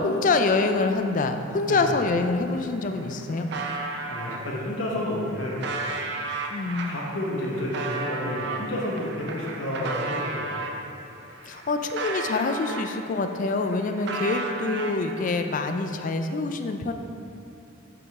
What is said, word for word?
혼자 여행을 한다. 혼자서 여행을 해보신 적은 있으세요? 아직까지 혼자서도 여행을 가끔 이제 혼자서도 해보고 싶다. 어, 충분히 잘 하실 수 있을 것 같아요. 왜냐면 계획도 이렇게 많이 잘 세우시는 편